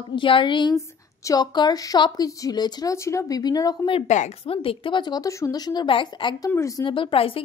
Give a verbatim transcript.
Earrings, চকার সব কিছু ছিল। এছাড়াও ছিল বিভিন্ন রকমের ব্যাগস, মানে দেখতে পাচ্ছ কত সুন্দর সুন্দর ব্যাগস একদম রিজনেবল প্রাইসে